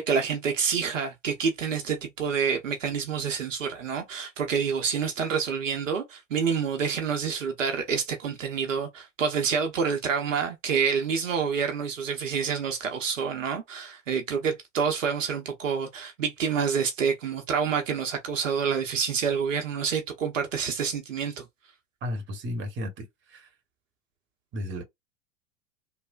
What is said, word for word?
que la gente exija que quiten este tipo de mecanismos de censura, ¿no? Porque digo, si no están resolviendo, mínimo déjenos disfrutar este contenido potenciado por el trauma que el mismo gobierno y sus deficiencias nos causó, ¿no? Eh, creo que todos podemos ser un poco víctimas de este como trauma que nos ha causado la deficiencia del gobierno. No sé si tú compartes este sentimiento. Ah, pues sí, imagínate. Desde la-